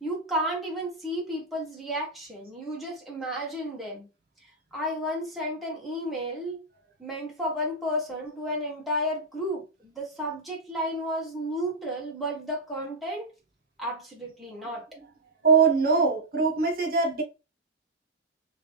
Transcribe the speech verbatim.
You can't even see people's reaction, you just imagine them. I once sent an email meant for one person to an entire group. The subject line was neutral, but the content, absolutely not. Oh no, group message are